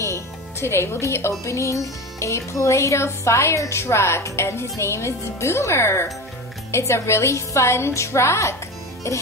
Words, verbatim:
Today we'll be opening a Play-Doh fire truck, and his name is Boomer. It's a really fun truck.